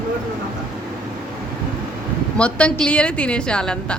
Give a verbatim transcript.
మొత్తం క్లియర్ తినేసేయాలంతా.